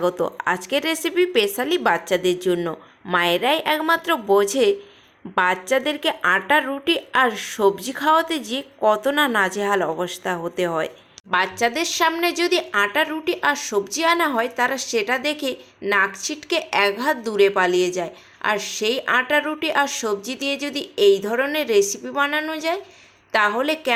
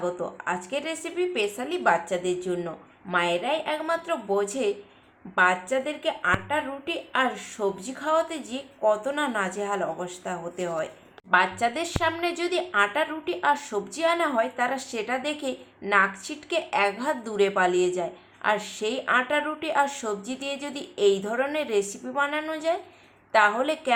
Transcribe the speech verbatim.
স্বাগত। আজকের recipe specially বাচ্চাদের জন্য। মায়েরাই একমাত্র বোঝে বাচ্চাদেরকে আটা রুটি আর সবজি খাওয়াতে যে কত না নাজেহাল অবস্থা হতে হয়। বাচ্চাদের সামনে যদি আটা রুটি আর সবজি আনা হয়, তারা সেটা দেখে নাক ছিটকে এক হাত দূরে পালিয়ে যায়। আর সেই আটা রুটি আর সবজি দিয়ে যদি এই ধরনের রেসিপি বানানো যায়, তাহলে